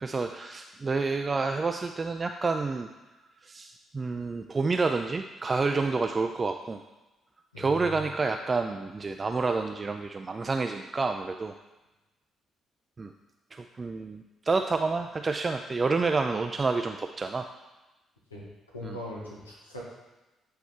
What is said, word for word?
그래서 내가 해봤을 때는 약간 음, 봄이라든지 가을 정도가 좋을 것 같고, 겨울에 가니까 약간 이제 나무라든지 이런 게 좀 망상해지니까 아무래도 음, 조금 따뜻하거나 살짝 시원할 때, 여름에 가면 온천하기 좀 덥잖아. 네, 봄 음. 가면 좀 춥어요.